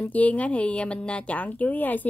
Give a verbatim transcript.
chiên á thì mình chọn chuối